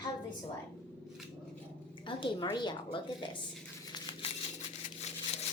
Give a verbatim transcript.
have this one. Okay, Maria, look at this.